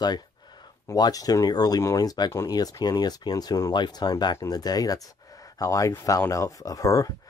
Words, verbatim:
I watched in the early mornings back on E S P N, E S P N two, and Lifetime back in the day. That's how I found out of her.